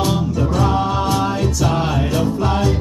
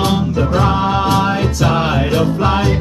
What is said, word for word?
On the bright side of life.